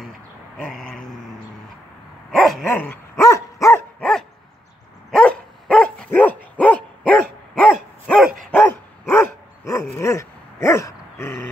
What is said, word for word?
(no speech)